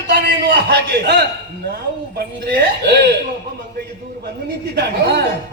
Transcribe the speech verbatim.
ಹಾಗೆ ನಾವು ಬಂದ್ರೆ ಒಬ್ಬ ಮಂಗಯ್ಯ ದೂರ ಬಂದು ನಿಂತಿದ್ದಾನೆ.